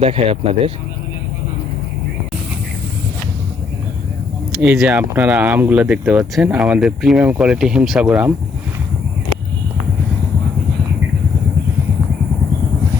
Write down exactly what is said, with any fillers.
দেখাই আপনাদের, এই যে আপনারা আমগুলো দেখতে পাচ্ছেন, আমাদের প্রিমিয়াম কোয়ালিটি হিমসাগর আম।